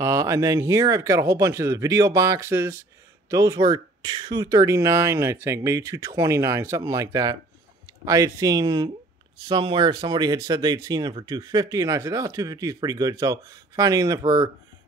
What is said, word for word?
Uh, and then here I've got a whole bunch of the video boxes. Those were two thirty-nine, I think, maybe two twenty-nine, something like that. I had seen somewhere somebody had said they'd seen them for two fifty, and I said, oh, two fifty is pretty good. So finding them for